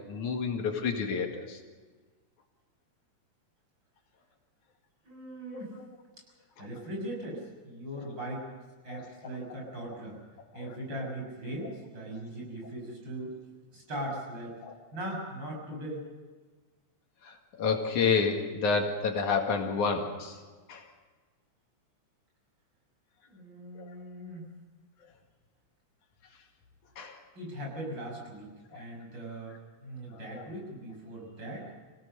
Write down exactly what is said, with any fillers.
moving refrigerators. Refrigerators. Your bike acts like a toddler. Every time it rains, the engine refuses to starts like, nah, not today. Okay, that that happened once. It happened last week, and uh, mm, that week before that.